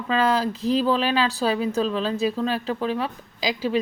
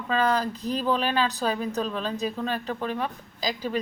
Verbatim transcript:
আপনারা ঘি বলেন আর সয়াবিন তেল বলেন যে কোনো একটা পরিমাপ এক টেবিল